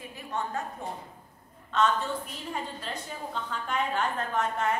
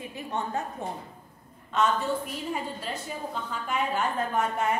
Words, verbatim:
Sitting on the throne. आप जो scene है, जो दृश्य है वो कहाँ का है, राज दरबार का है।